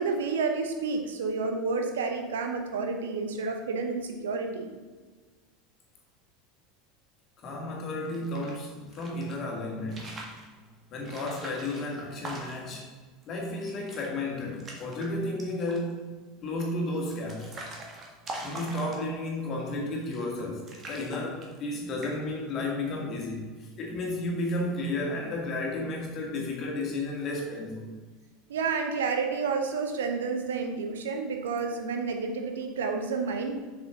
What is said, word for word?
The way you speak, so your words carry calm authority instead of hidden insecurity. Calm authority comes from inner alignment. When thoughts, values, and action match, life feels like fragmented. Positive thinking helps close to those gaps. When you stop living in conflict with yourself, the inner peace doesn't mean life becomes easy. It means you become clear, and the clarity makes the difficult decision less painful. Yeah, and clarity also strengthens the intuition because when negativity clouds the mind,